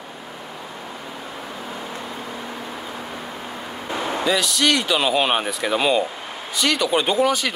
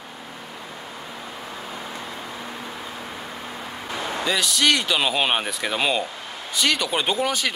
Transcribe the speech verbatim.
でシートの方なんですけども、シートこれどこのシー